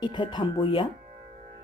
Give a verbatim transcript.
इथं थांबूया.